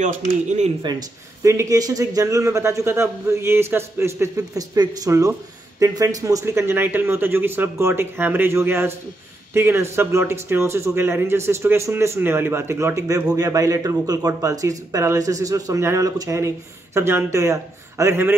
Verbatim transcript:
ऑस्टमी in infants. तो indications एक general में बता चुका था, अब ये इसका स्पेसिफिक स्पेसिफिक सुन लो। तो इन्फेंट्स मोस्टली कंजेनाइटल में होता है, जो कि सबग्लॉटिक हैमरेज हो गया, ठीक है ना, सबग्लॉटिक स्टेनोसिस हो गया, लैरिंजियल सिस्ट हो गया, सुनने सुनने वाली बात है, ग्लॉटिक वेब हो गया, bilateral vocal cord palsy, paralysis, समझाने वाला कुछ है नहीं, सब जानते हो यार। अगर हेमरेज